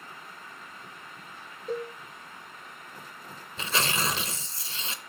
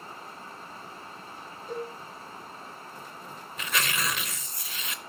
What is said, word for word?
(no speech)